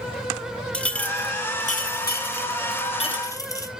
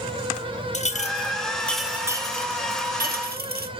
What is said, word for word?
(no speech)